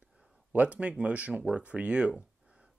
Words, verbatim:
Let's make motion work for you.